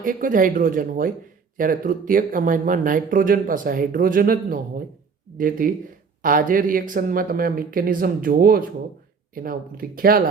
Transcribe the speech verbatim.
એક જ હાઇડ્રોજન હોય, જ્યારે તૃતીયક એમાઇનમાં નાઇટ્રોજન પાસે હાઇડ્રોજન જ ન હોય, જેથી આ જે રિએક્શનમાં તમે આ મિકેનિઝમ જોવો છો એના ઉપરથી ખ્યાલ